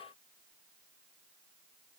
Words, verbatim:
(no speech)